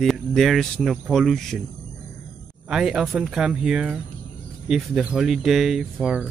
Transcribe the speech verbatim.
there is no pollution. I often come here if the holiday for